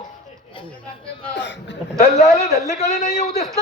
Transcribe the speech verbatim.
दल्लाला दल्लेकडे नाही येऊ दिसत.